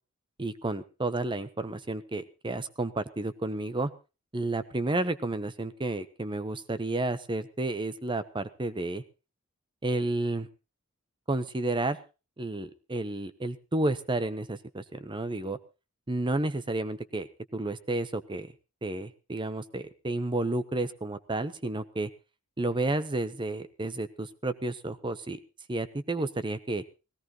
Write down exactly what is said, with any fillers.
y con toda la información que que has compartido conmigo, la primera recomendación que que me gustaría hacerte es la parte de el considerar el el el tú estar en esa situación, ¿no? Digo, no necesariamente que que tú lo estés o que te, digamos, te te involucres como tal, sino que lo veas desde desde tus propios ojos. Y si a ti te gustaría que